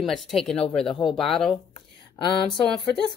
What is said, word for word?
much taking over the whole bottle. Um, so for this